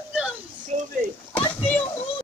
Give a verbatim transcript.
Sylvie! I feel